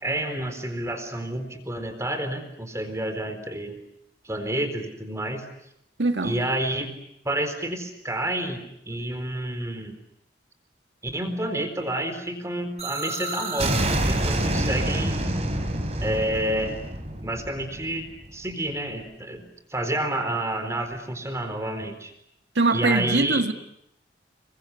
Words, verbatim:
É uma civilização multiplanetária, né? Consegue viajar entre planetas e tudo mais. Que legal. E aí parece que eles caem em um, em um planeta lá e ficam à mercê da morte. Eles não conseguem é, basicamente seguir, né? Fazer a, a nave funcionar novamente. Chama E Perdidos? aí